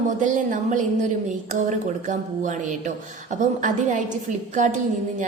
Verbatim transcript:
മുതലിനെ നമ്മൾ ഇന്നൊരു make over കൊടുക്കാൻ പോവുകയാണ് കേട്ടോ. അപ്പം അതിനായിട്ട് ഫ്ലിപ്കാർട്ടിൽ നിന്ന് ഞാൻ